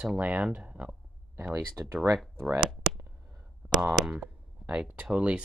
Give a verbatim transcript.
to land, at least a direct threat. Um, I totally